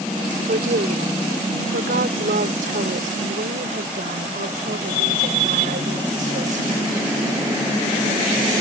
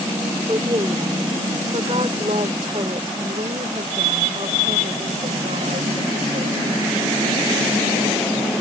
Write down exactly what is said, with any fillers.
Literally, for God loved told us when we have been like children, we should act like little sisters.